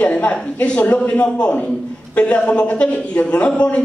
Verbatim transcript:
Además, y que eso es lo que nos ponen, pero la convocatoria y lo que nos ponen